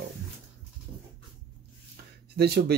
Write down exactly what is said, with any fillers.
So this should be